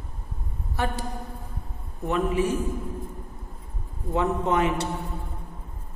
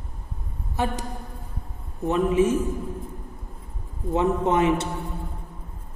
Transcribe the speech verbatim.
at only one point.